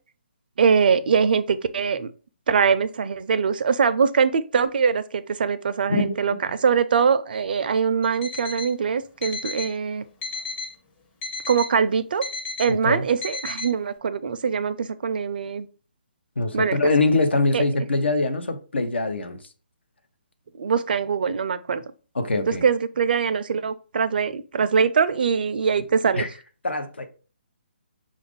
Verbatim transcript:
eh, y hay gente que trae mensajes de luz. O sea, busca en TikTok y verás que te sale toda esa gente loca. Sobre todo, eh, hay un man que habla en inglés que es eh, como Calvito. El Ok. man, ese, ay, no me acuerdo cómo se llama, empieza con M. No sé, Bueno, el pero en caso. inglés también se dice Eh, Pleyadianos o Pleyadians. busca en Google, no me acuerdo. Ok, ok. Entonces, que es Pleyadiano, si lo translate, translator y, y ahí te sale. Translate.